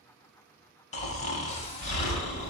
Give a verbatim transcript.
(no speech)